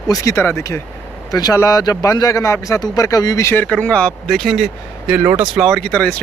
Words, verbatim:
उसकी तरह दिखे। तो इंशाल्लाह जब बन जाएगा मैं आपके साथ ऊपर का व्यू भी शेयर करूँगा, आप देखेंगे ये लोटस फ्लावर की तरह